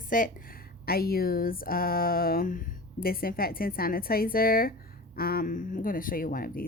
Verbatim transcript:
set. I use um, disinfectant sanitizer. Um, I'm going to show you one of these.